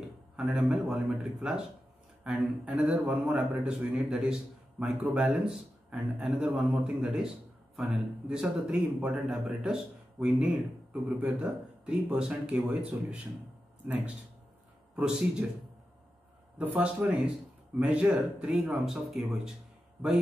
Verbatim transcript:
one hundred milliliters volumetric flask, and another one more apparatus we need, that is microbalance, and another one more thing, that is funnel. These are the three important apparatus we need to prepare the three percent K O H solution. Next, procedure. The first one is measure three grams of K O H. By